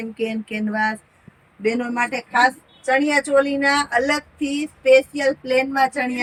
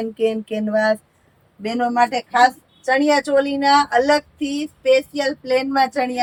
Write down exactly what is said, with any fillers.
can canvas બહેનો માટે ખાસ ચણિયા ચોલીના અલગથી સ્પેશિયલ પ્લેનમાં ચણિયા